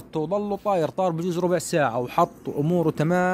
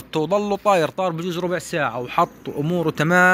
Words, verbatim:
وضل له طاير، طار بجوز ربع ساعة وحط أموره تمام.